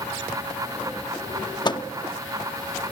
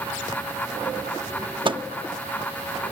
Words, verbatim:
(no speech)